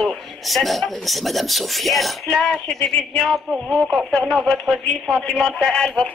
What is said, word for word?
C'est Madame Sophia. Quel flash et des visions pour vous concernant votre vie sentimentale, votre